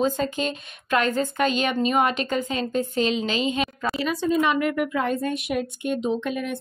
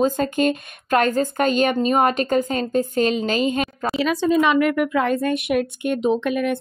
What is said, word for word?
हो सके। प्राइजेस का ये अब न्यू आर्टिकल्स हैं, इन पे सेल नहीं है। तेरह सौ निन्यानवे पे प्राइस है। शर्ट्स के दो कलर है